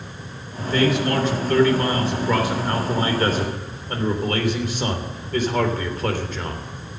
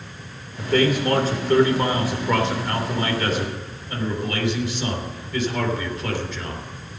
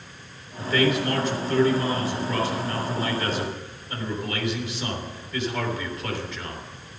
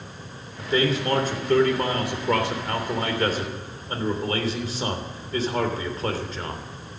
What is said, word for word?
Days marching thirty miles across an alkali desert under a blazing sun is hardly a pleasure job.